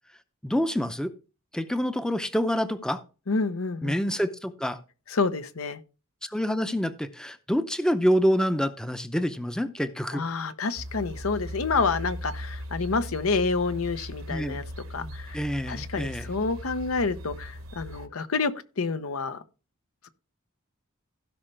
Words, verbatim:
どうします？結局のところ人柄とか、うんうんうん。面接とか、そうですね。そういう話になって、どっちが平等なんだって話出てきません？結局。ああ、確かにそうですね。今はなんかありますよね、栄養入試みたいなやね。つとか。え確かにえええ。そう考えると、あの、学力っていうのは